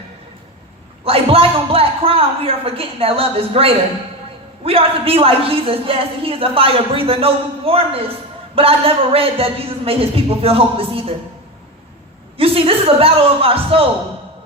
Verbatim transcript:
Like black on black crime, we are forgetting that love is greater. We are to be like Jesus, yes, and he is a fire breather, no lukewarmness. But I never read that Jesus made his people feel hopeless either. You see, this is a battle of our soul.